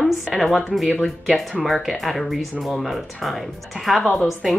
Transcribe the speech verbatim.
and I want them to be able to get to market at a reasonable amount of time. To have all those things